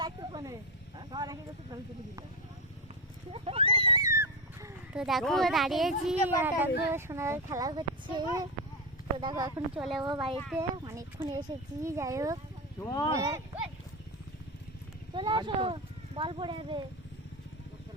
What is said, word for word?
তো দেখো দাঁড়িয়েছি আর দেখো সোনার খেলা হচ্ছে। তো দেখো এখন চলে যাবো বাড়িতে, অনেকক্ষণ এসেছি। যাই হোক চলে আসো, বল পড়ে যাবে।